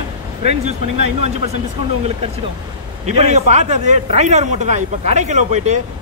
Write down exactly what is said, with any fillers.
Friends use பண்ணீங்கன்னா இன்னும் அஞ்சு பர்சன்ட் டிஸ்கவுண்ட் உங்களுக்கு கிடைச்சிடும். இப்போ நீங்க பார்த்தது ட்ரைடர் மட்டும் தான். இப்போ கடைக்குள்ள போயிட்டு